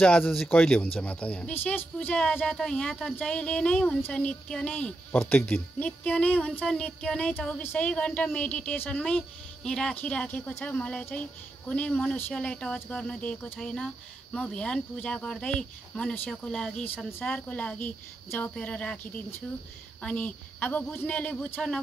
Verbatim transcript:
आज चाहिँ कहिले हुन्छ माता यहाँ? विशेष पूजा आज त यहाँ त जहिले नै हुन्छ, नित्य नै, प्रत्येक दिन नित्य नै हुन्छ, नित्य नै चौबिसै घण्टा मेडिटेसनमै राखिराखेको छ। मलाई चाहिँ कुनै मनुष्यलाई टच गर्नु दिएको छैन। म बिहान पूजा गर्दै मनुष्यको लागि, संसारको लागि जपेर राखिदिन्छु। अनि अब बुझ्नेले बुझ्छ,